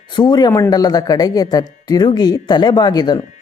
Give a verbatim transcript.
ಸೂರ್ಯಮಂಡಲದ ಕಡೆಗೆ ತ ತಿರುಗಿ ತಲೆಬಾಗಿದನು.